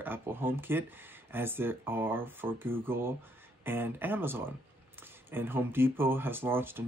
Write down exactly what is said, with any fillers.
Apple HomeKit as there are for Google and Amazon. And Home Depot has launched a